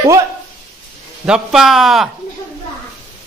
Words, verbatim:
What? Dappa!